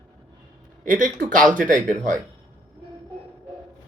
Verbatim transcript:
এটা একটু কালচে টাইপের হয়।